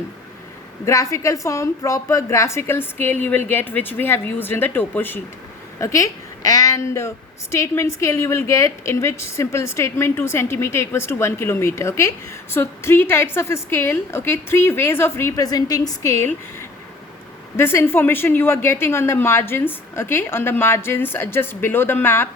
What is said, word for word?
graphical form, proper graphical scale you will get, which we have used in the topo sheet. Okay, and uh, statement scale you will get, in which simple statement two centimeter equals to one kilometer. Okay, so three types of a scale. Okay, three ways of representing scale. This information you are getting on the margins. Okay, on the margins just below the map.